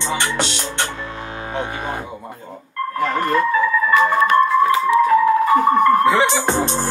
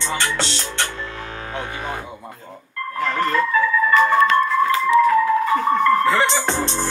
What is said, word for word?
Oh, keep going. Oh, my fault. Nah, we good.